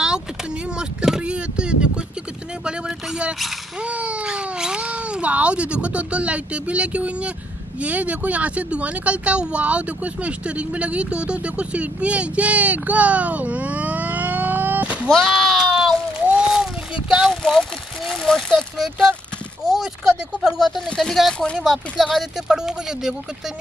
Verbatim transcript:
आओ कितनी मस्त लग रही है। तो ये देखो इसके कितने बड़े बड़े टायर है। वाओ ये देखो दो दो लाइटें भी लगी हुई हैं। ये देखो यहाँ से धुआं निकलता है। वाओ देखो इसमें स्टीयरिंग भी लगी, दो दो देखो सीट भी है। ये गो वाओ ये क्या वाओ कितनी मस्त एक्सीलेटर। ओ इसका देखो फड़ुआ तो निकल ही गया, कोई नहीं वापस लगा देते फड़ुओं को। ये देखो कितनी